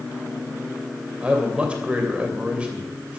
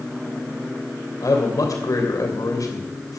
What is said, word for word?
I have a much greater admiration